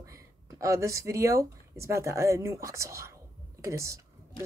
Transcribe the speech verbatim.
Uh, this video is about the uh, new axolotl. Look at this.